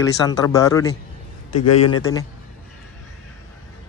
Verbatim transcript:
Rilisan terbaru nih, tiga unit ini.